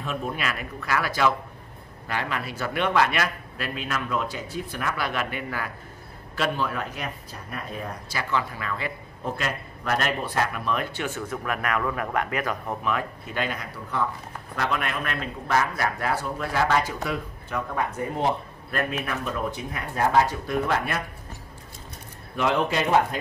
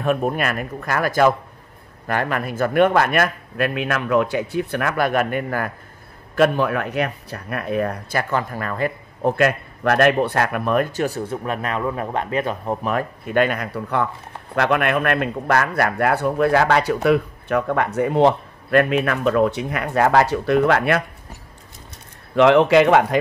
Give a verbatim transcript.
hơn bốn ngàn nên cũng khá là trâu. Đấy, màn hình giọt nước các bạn nhé. Redmi năm Pro chạy chip Snapdragon nên là cân mọi loại game, chả ngại cha con thằng nào hết. Ok. Và đây bộ sạc là mới, chưa sử dụng lần nào luôn là các bạn biết rồi, hộp mới. Thì đây là hàng tồn kho. Và con này hôm nay mình cũng bán giảm giá xuống với giá ba triệu tư cho các bạn dễ mua. Redmi năm Pro chính hãng giá ba triệu tư các bạn nhé. Rồi ok, các bạn thấy